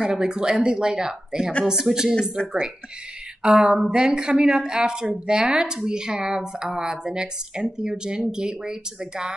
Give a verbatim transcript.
incredibly cool. And they light up. They have little switches. They're great. Um, then coming up after that, we have uh, the next entheogen, Gateway to the Gods.